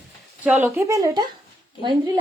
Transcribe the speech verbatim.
চলো কে পেলো এটা? মহেন্দ্রিলা।